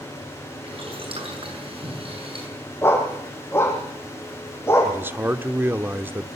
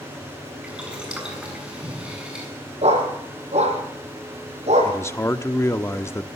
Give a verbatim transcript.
It is hard to realize that